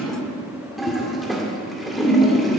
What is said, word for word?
(no speech)